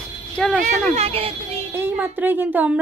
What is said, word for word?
চলো শোনো, এই মাত্রই কিন্তু আমরা